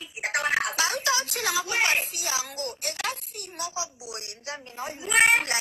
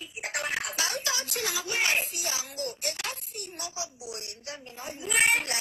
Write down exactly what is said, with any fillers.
Ba uta o tshela nga go ba fiang go. E ka fimo go boe. Nzambe na o